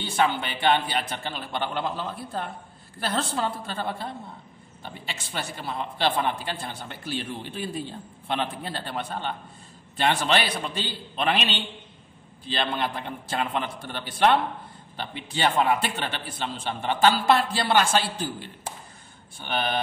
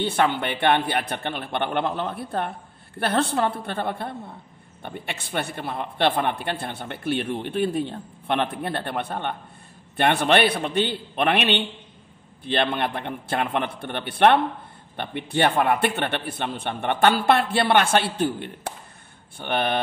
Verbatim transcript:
disampaikan, diajarkan oleh para ulama-ulama kita. Kita harus fanatik terhadap agama. Tapi ekspresi kefanatikan jangan sampai keliru. Itu intinya. Fanatiknya tidak ada masalah. Jangan sampai seperti orang ini. Dia mengatakan jangan fanatik terhadap Islam, tapi dia fanatik terhadap Islam Nusantara tanpa dia merasa itu. Gitu.